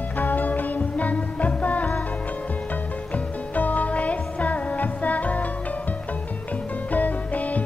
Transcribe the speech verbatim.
Kawinan bapak